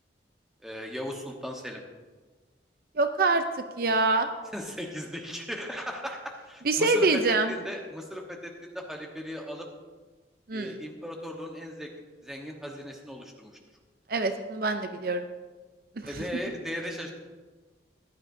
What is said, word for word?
Ee, Yavuz Sultan Selim. Yok artık ya. Sekizdeki. Bir şey Mısır diyeceğim. fethettiğinde, Mısır'ı fethettiğinde halifeliği alıp e, Hmm. imparatorluğun en ze- zengin hazinesini oluşturmuştur. Evet, bunu ben de biliyorum. E ne? Diğerine şaşırdım.